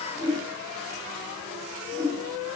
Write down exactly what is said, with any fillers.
(no speech)